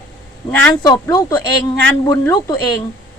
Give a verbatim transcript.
งานศพลูกตัวเองงานบุญลูกตัวเอง